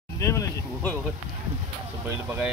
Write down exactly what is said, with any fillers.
Hindi mo na siya. Sa bayo na ba kayo?